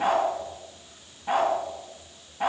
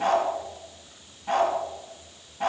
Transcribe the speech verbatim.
(no speech)